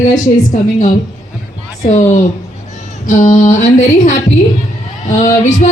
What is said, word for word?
She is coming out. So uh, I'm very happy. Uh, Vishwa